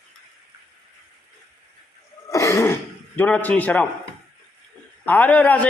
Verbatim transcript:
Jonathan Sharam. Are Raja